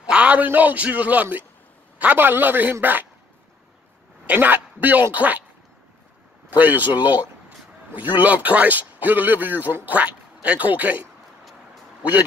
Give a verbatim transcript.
I already know Jesus loved me. How about loving him back and not be on crack? Praise the Lord. When you love Christ, he'll deliver you from crack and cocaine. Will you